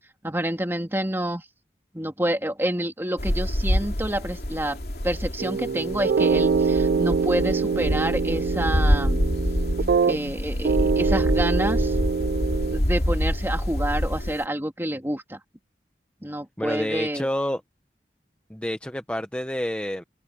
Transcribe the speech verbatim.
Aparentemente no, no puede, en el- lo que yo siento, la, pres- la percepción que tengo es que él no puede superar esa, eh, eh, esas ganas de ponerse a jugar o hacer algo que le gusta. No Bueno, de puede, hecho, de hecho que parte de